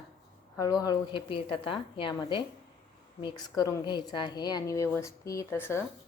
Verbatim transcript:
हळूहळू हे पीठ आता यामध्ये मिक्स करून घ्यायचं आहे आणि व्यवस्थित असं